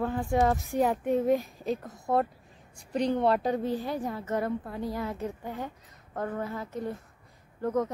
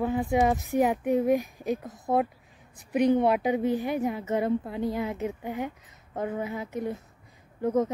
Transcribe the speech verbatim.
वहाँ से वापसी आते हुए एक हॉट स्प्रिंग वाटर भी है जहाँ गर्म पानी यहाँ गिरता है और यहाँ के लो, लोगों का